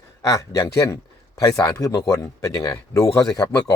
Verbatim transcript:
อ่ะอย่างเช่นไพศาลพืชมงคลเป็นยังไงดูเขาสิครับเมื่อก่อน